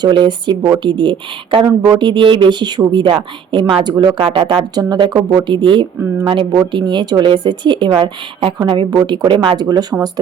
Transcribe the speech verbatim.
চলে এসেছি বটি দিয়ে, কারণ বটি দিয়েই বেশি সুবিধা এই মাছগুলো কাটা, তার জন্য দেখো বটি দিয়েই মানে বটি নিয়ে চলে এসেছি। এবার এখন আমি বটি করে মাছগুলো সমস্ত